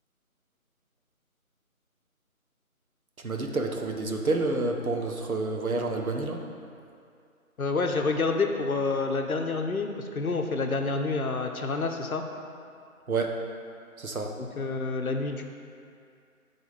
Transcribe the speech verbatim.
Tu m'as dit que tu avais trouvé des hôtels euh, pour notre euh, voyage en Albanie, là? Euh, ouais, j'ai regardé pour euh, la dernière nuit, parce que nous, on fait la dernière nuit à Tirana, c'est ça? Ouais, c'est ça. Donc, euh, la nuit du